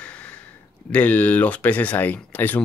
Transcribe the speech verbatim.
de los peces ahí. Es un